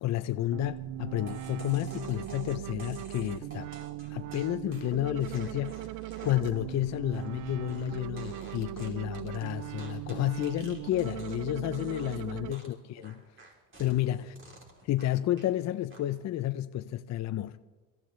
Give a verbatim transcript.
Con la segunda aprendí un poco más y con esta tercera que está apenas en plena adolescencia, cuando no quiere saludarme yo voy y la lleno de pico, la abrazo, la cojo así ella no quiera y ellos hacen el ademán de que no quieren. Pero mira, si te das cuenta en esa respuesta, en esa respuesta está el amor.